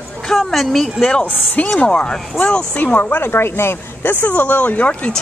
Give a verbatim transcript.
Come and meet Little Seymour. Little Seymour, what a great name. This is a little Yorkie